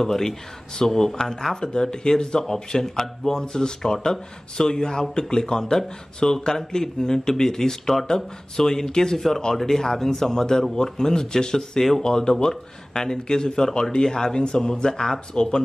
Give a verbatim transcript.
discovery. So and after that, here is the option advanced startup. So you have to click on that. So currently it need to be restart up. So in case if you are already having some other work, means just save all the work, and in case if you are already having some of the apps open